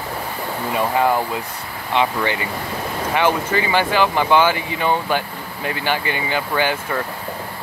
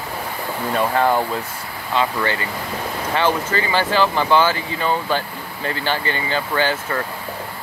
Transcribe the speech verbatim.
you know, how I was operating, how I was treating myself, my body, you know, but maybe not getting enough rest, or